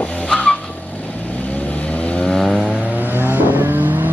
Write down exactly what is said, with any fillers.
(no speech)